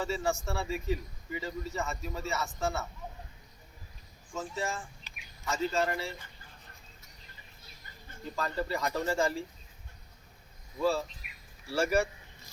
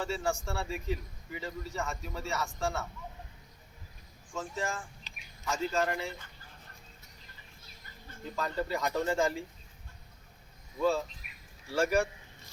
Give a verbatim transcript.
मध्ये नसताना देखील पीडब्ल्यूडीच्या हद्दीमध्ये असताना कोणत्या अधिकाराने ही पानटपरी हटवण्यात आली व लगत